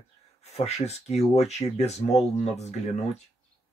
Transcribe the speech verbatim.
в фашистские очи безмолвно взглянуть.